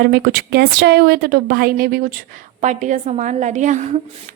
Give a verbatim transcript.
घर में कुछ गेस्ट आए हुए थे तो भाई ने भी कुछ पार्टी का सामान ला दिया।